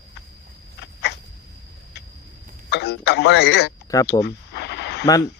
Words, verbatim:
จำอะไรเนี่ยครับผมบ้าน